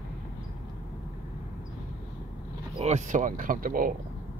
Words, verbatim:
Oh, it's so uncomfortable.